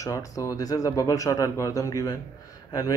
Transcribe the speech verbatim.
shot. So this is the bubble shot algorithm given, and when